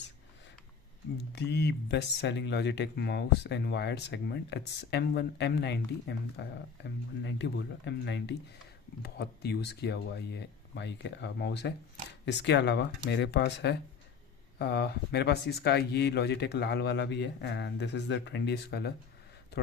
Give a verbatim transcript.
the best-selling Logitech mouse in wired segment. It's M one M ninety M M one ninety बोल रहा M ninety, बहुत use किया हुआ ये mic है, माउस है। इसके अलावा मेरे पास है uh, मेरे पास इसका ये Logitech लाल वाला भी है, and this is the ट्रेंडीस्ट colour.